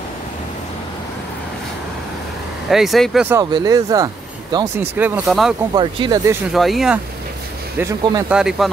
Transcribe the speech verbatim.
É isso aí, pessoal, beleza? Então se inscreva no canal e compartilha, deixa um joinha, deixa um comentário aí pra nós.